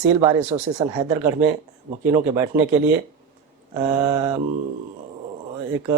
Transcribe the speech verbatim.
seal bar association Haidergarh में वकीलों के बैठने के लिए एक